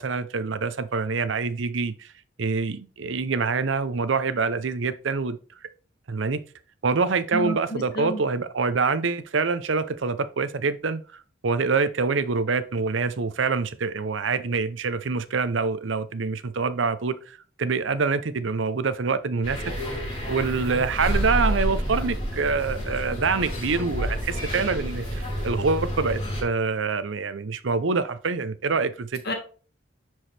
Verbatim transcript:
مثلًا في المدرسة الفلانية أنا عايز ييجي آآ ييجي معانا والموضوع هيبقى لذيذ جدًا وت فاهماني؟ الموضوع هيكوّن آه، بقى كويس صداقات أوي. وهيبقى وهيبقى عندِك فعلًا شبكة صداقات كويسة جدًا، وهتقدري تكوّني جروبات وناس وفعلًا مش هت وعادي م مش هيبقى في مشكلة لو لو تبقي مش متواجدة على طول، تبقي قادرة إن أنتِ تبقي موجودة في الوقت المناسب، والحل ده هيوفّر لِك آآ دعم كبير وهتحسّي فعلًا إن الغربة بقت م يعني مش موجودة حرفيًا، إيه رأيك في الفكرة؟